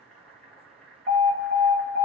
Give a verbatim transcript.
(no speech)